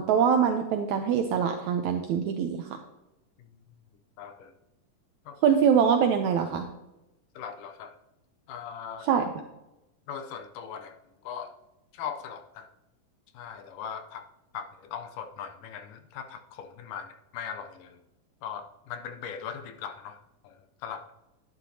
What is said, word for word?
เพราะว่ามันเป็นการให้อิสระทางการกินที่ดีค่ะคุณฟิลมองว่าเป็นยังไงเหรอคะสลัดเหรอครับอ่าใช่ค่ะโดยส่วนตัวเนี่ยผมก็ชอบสลัดนะใช่แต่ว่าผักผักเนี่ยต้องสดหน่อยไม่งั้นถ้าผักขมขึ้นมาเนี่ยไม่อร่อยเลยก็มันเป็นเบสวัตถุดิบหลักเนาะของสลัด